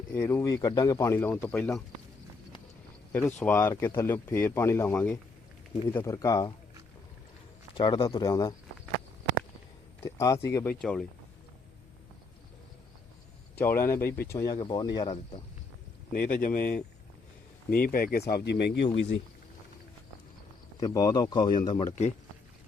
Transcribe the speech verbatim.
ਇਹਨੂੰ ਵੀ ਕੱਢਾਂਗੇ ਪਾਣੀ ਲਾਉਣ ਤੋਂ ਪਹਿਲਾਂ। ਇਹਨੂੰ ਸਵਾਰ ਕੇ ਥੱਲੇ ਫੇਰ ਪਾਣੀ ਲਾਵਾਂਗੇ, ਨਹੀਂ ਤਾਂ ਫਿਰ ਘਾਹ ਚੜ੍ਹਦਾ ਤੁਰਿਆ ਆਉਂਦਾ। ਤੇ ਆਹ ਸੀਗੇ ਬਈ ਚੌਲੇ। ਚੌਲਿਆਂ ਨੇ ਬਈ ਪਿੱਛੋਂ ਜਾ ਕੇ ਬਹੁਤ ਨਜ਼ਾਰਾ ਦਿੱਤਾ। ਨਹੀਂ ਤਾਂ ਜਿਵੇਂ ਮੀਂਹ ਪੈ ਕੇ ਸਬਜ਼ੀ ਮਹਿੰਗੀ ਹੋ ਗਈ ਸੀ ਤੇ ਬਹੁਤ ਔਖਾ ਹੋ ਜਾਂਦਾ ਮੁੜ ਕੇ।